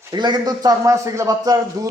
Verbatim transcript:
এগুলা কিন্তু চার মাস, এগুলা বাচ্চার দুধ